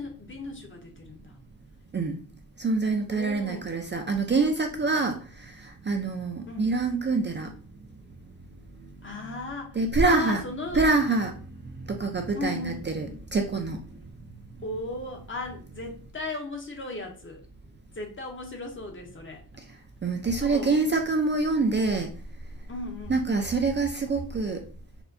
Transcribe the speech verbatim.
美の字が出てるんだ。うん、存在の耐えられないからさ、あの原作はあの、うん、ミラン・クンデラあでプラハプラハとかが舞台になってる、うん、チェコの。おお、あ、絶対面白いやつ。絶対面白そうですそれ。うん、でそれ原作も読んで、うんうん、なんかそれがすごく